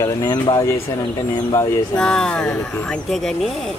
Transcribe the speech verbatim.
కదా నేను బాగా చేశానంటే నేను బాగా చేశాను అంతేగాని